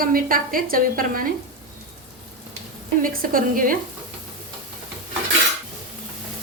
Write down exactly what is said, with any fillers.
मीठ टाकते चवीप्रमाणे, मिक्स करून घेऊया।